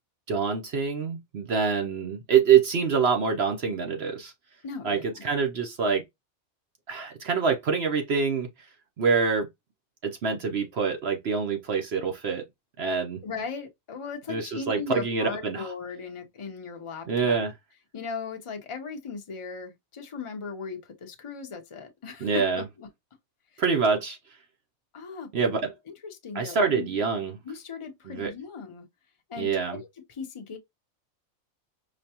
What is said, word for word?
daunting than it it seems a lot more daunting than it is. No, Like, it's kind definitely. of just like it's kind of like putting everything where it's meant to be put, like, the only place it'll fit, and Right? Well, it's like it's just like changing your plugging it up and cardboard in a in your laptop. Yeah. You know, it's like everything's there, just remember where you put the screws, that's it. Yeah. Pretty much. Ah, Yeah, but but interesting I though, started you young. you started pretty Ve young, and to get Yeah. into PC ga